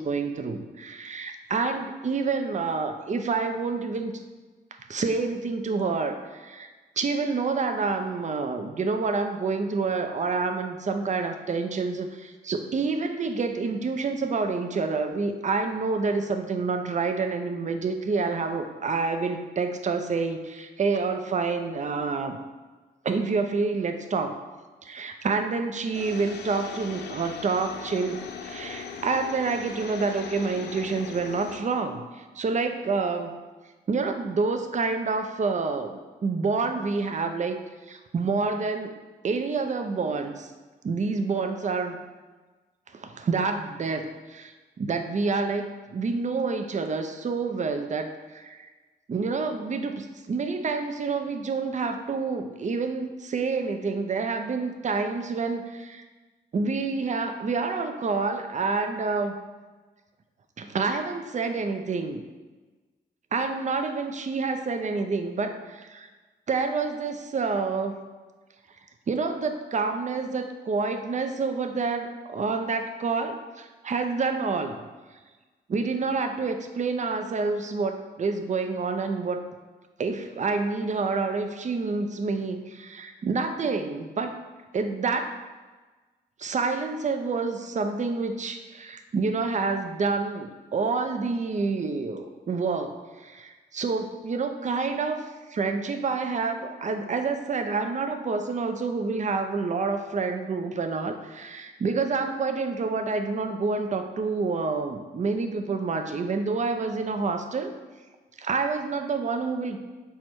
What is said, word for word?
going through. And even uh, if I won't even say anything to her, she will know that I'm, uh, you know, what I'm going through, uh, or I'm in some kind of tensions. So even we get intuitions about each other. We, I know there is something not right, and then immediately I'll have, a, I will text her saying, "Hey, all fine. Uh, if you're free, let's talk." And then she will talk to me, or talk. She'll, and then I get to know that okay, my intuitions were not wrong. So like. Uh, you know those kind of uh, bond we have, like more than any other bonds, these bonds are that depth, that we are like, we know each other so well that you know we do. Many times you know we don't have to even say anything. There have been times when we have we are on call, and uh, I haven't said anything, and not even she has said anything, but there was this uh, you know that calmness, that quietness over there on that call has done all. We did not have to explain ourselves what is going on, and what, if I need her or if she needs me, nothing. But it, that silence was something which you know has done all the work. So you know kind of friendship I have, as, as I said, I'm not a person also who will have a lot of friend group and all, because I'm quite introvert. I do not go and talk to uh, many people much. Even though I was in a hostel, I was not the one who will